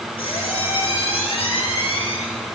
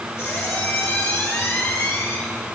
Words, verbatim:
(no speech)